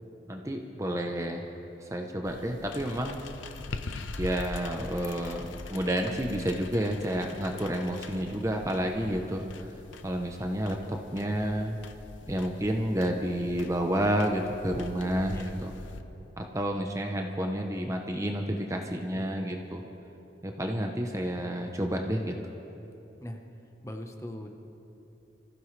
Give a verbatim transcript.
Nanti boleh saya coba deh, tapi memang ya, eee, mudahan sih bisa juga ya kayak ngatur emosinya juga apalagi gitu, kalau misalnya laptopnya ya mungkin nggak dibawa gitu ke rumah gitu, atau misalnya handphonenya dimatiin notifikasinya gitu. Ya paling nanti saya coba deh gitu. Nah, bagus tuh.